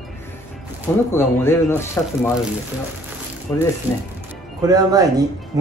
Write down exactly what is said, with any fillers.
この子がモデルのシャツもあるんですが、これですね。これは前に